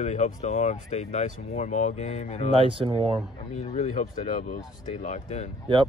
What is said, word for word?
Really helps the arm stay nice and warm all game. And, uh, nice and warm. I mean, it really helps that elbows stay locked in. Yep.